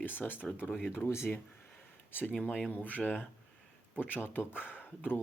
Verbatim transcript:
І сестри, дорогі друзі, сьогодні маємо вже початок другого